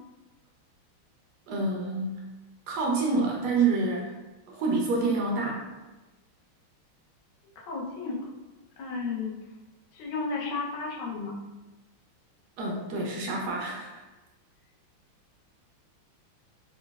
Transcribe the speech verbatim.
呃，靠近了，但是会比坐垫要大。靠近了。嗯，是用在沙发上的吗？嗯，对，是沙发。